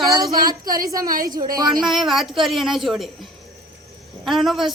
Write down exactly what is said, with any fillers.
વાત કરી છે મારી જોડે, ફોનમાં મેં વાત કરી એના જોડે અને